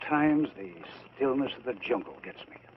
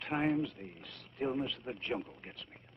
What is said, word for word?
times, the stillness of the jungle gets me.